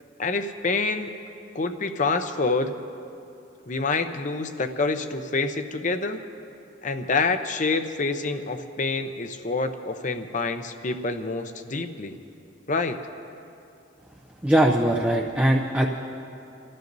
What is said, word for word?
And if pain could be transferred, we might lose the courage to face it together. And that shared facing of pain is what often binds people most deeply. Right? Yeah, you are right. And I